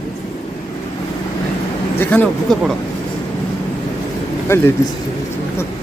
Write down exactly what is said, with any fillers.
যেখানে ঢুকে পড়ো লেডিস